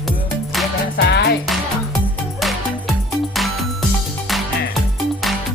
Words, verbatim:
มือเอียงไปทางซ้าย